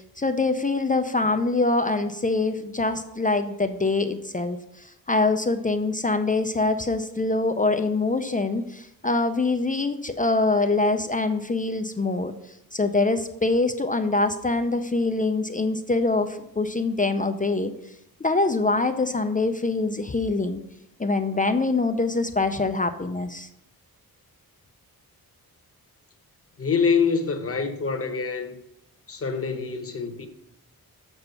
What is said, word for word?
So they feel the familiar and safe just like the day itself. I also think Sundays helps us slow our emotion. Uh, we reach uh, less and feels more. So there is space to understand the feelings instead of pushing them away. That is why the Sunday feels healing, even when we notice a special happiness. Healing is the right word again. Sunday heals in peace.